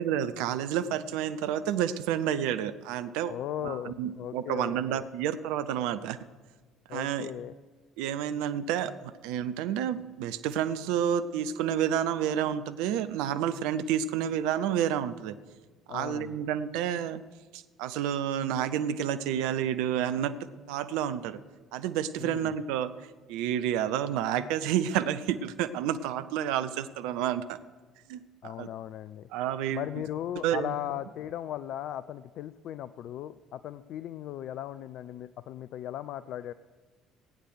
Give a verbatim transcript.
లేదు. కాలేజీలో పరిచయమైన తర్వాత బెస్ట్ ఫ్రెండ్ అయ్యాడు. అంటే ఓహ్! ఆహ్, ఒక okay. One and okay. Half year తర్వాతనమాట. ఆహ్, ఓకే. ఏమైందంటే ఏంటంటే బెస్ట్ ఫ్రెండ్స్ తీసుకునే విధానం వేరే ఉంటది. నార్మల్ ఫ్రెండ్ తీసుకునే విధానం వేరే ఉంటది. అవును. ఆళ్ళేంటంటే అసలు నాకెందుకిలా చెయ్యాలి ఈడు అన్నట్టు థాట్‌లో ఉంటారు. అదే బెస్ట్ ఫ్రెండ్ హ్మ్. అనుకో ఈడు ఎదవ నాకే చెయ్యాలా ఈడు అన్న థాట్‌లో ఆలోచిస్తాడనమాట. ఆహ్, అవునవునండి. ఆ మరి మీరు రేంజ్‌లో అలా చేయడం వల్ల అతనికి తెలిసిపోయినప్పుడు అతని ఫీలింగు ఎలా ఉండిందండి? మీ అసలు మీతో ఎలా మాట్లాడాడు?